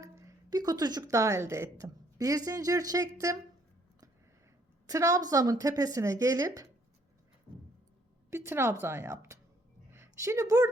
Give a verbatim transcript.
bir kutucuk daha elde ettim. Bir zincir çektim. Trabzanın tepesine gelip bir trabzan yaptım. Şimdi burada